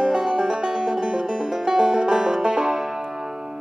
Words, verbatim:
(no speech)